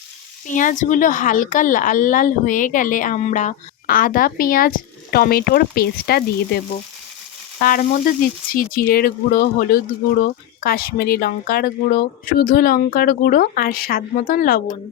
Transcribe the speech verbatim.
পেঁয়াজগুলো হালকা লাল লাল হয়ে গেলে আমরা আদা পেঁয়াজ টমেটোর পেস্টটা দিয়ে দেব। তার মধ্যে দিচ্ছি জিরের গুঁড়ো, হলুদ গুঁড়ো, কাশ্মীরি লঙ্কার গুঁড়ো, শুধু লঙ্কার গুঁড়ো আর স্বাদ মতন লবণ।